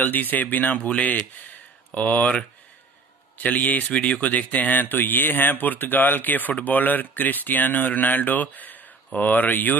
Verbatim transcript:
जल्दी से बिना भूले। और चलिए इस वीडियो को देखते हैं। तो ये हैं पुर्तगाल के फुटबॉलर क्रिस्टियानो रोनाल्डो और